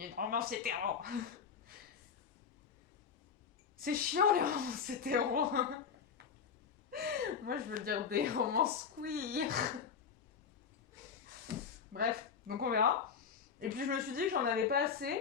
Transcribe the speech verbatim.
Les romances hétéro. C'est chiant les romances hétéro. Moi je veux dire des romances queer. Bref, donc on verra. Et puis je me suis dit que j'en avais pas assez.